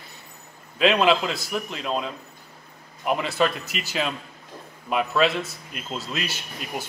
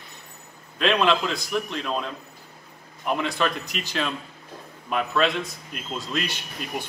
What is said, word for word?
Then when I put a slip lead on him, I'm going to start to teach him my presence equals leash equals